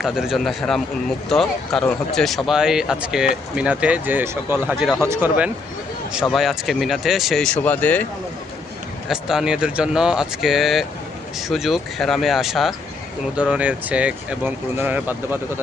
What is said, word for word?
তাদের জন্য হেরাম উন্মুক্ত। কারণ হচ্ছে সবাই আজকে মিনাতে, যে সকল হাজিরা হজ করবেন সবাই আজকে মিনাতে, সেই সুবাদে স্থানীয়দের জন্য আজকে সুযোগ হেরামে আসা, কোনো ধরনের চেক এবং কোনো ধরনের বাধ্যবাধকতা